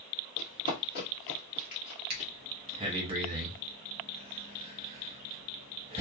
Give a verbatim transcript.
Heavy breathing.